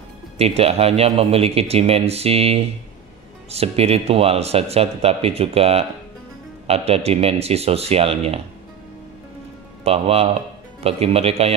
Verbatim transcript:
tidak hanya memiliki dimensi spiritual saja, tetapi juga ada dimensi sosialnya, bahwa bagi mereka yang